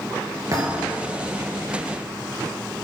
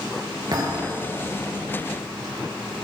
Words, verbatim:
(no speech)